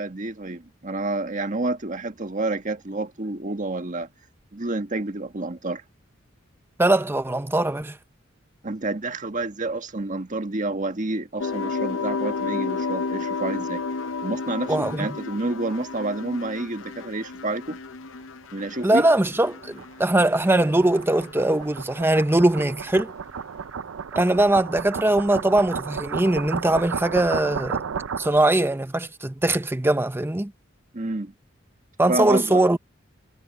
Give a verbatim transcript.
قد ايه طيب؟ انا يعني هو تبقى حته صغيره كانت اللي هو بطول الاوضه، ولا طول الانتاج بتبقى بالامتار؟ لا لا، بتبقى بالامطار يا باشا. انت هتدخل بقى ازاي اصلا الامتار دي، او هتيجي اصلا الاشراف بتاعك وقت ما يجي الاشراف يشرفوا عليه ازاي؟ المصنع نفسه و- يعني انت تبنوا جوه المصنع، بعدين هم هيجي الدكاتره يشرفوا عليكم ويناقشوك لا لا، فيه؟ مش شرط. احنا احنا هنبنوا له، انت قلت اول جزء صح، احنا هنبنوا له هناك حلو. احنا بقى مع الدكاتره، هم طبعا متفهمين ان انت عامل حاجه صناعيه، يعني ما ينفعش تتاخد في الجامعه، فاهمني؟ امم فاهم فهنصور قصدك. الصور